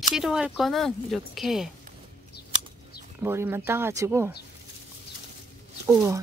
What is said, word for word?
필요할 거는 이렇게 머리만 따가지고, 우와